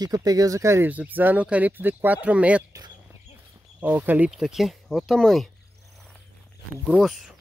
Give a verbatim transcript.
Aqui que eu peguei os eucaliptos. Eu precisava de um eucalipto de quatro metros. Ó, o eucalipto aqui. Olha o tamanho. Grosso.